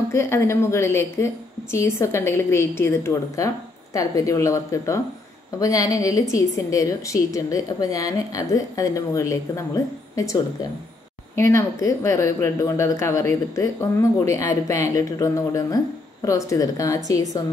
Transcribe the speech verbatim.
നമുക്ക് അതിന്റെ മുകളിലേക്ക് ചീസ് ഒക്കെ ഉണ്ടെങ്കിൽ ഗ്രേറ്റ് ചെയ്തിട്ട് കൊടുക്കാം താല്പര്യമുള്ളവർക്ക് കേട്ടോ അപ്പോൾ ഞാൻ എൻ്റെ ചീസിന്റെ ഒരു ഷീറ്റ് ഉണ്ട് അപ്പോൾ ഞാൻ അത് അതിന്റെ മുകളിലേക്ക് നമ്മൾ വെച്ച് കൊടുക്കുകയാണ് ഇനി നമുക്ക് വേറെ ഒരു ബ്രെഡ് കൊണ്ട് അത് കവർ ചെയ്തിട്ട് ഒന്നും കൂടി ആ ഒരു പാനിൽ ഇട്ടിട്ട് ഒന്നും കൂടി ഒന്ന് റോസ്റ്റ് ചെയ്തെടുക്കാം ആ ചീസ് ഒന്ന്